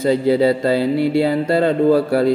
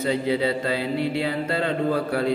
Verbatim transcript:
sajadataini di antara dua kali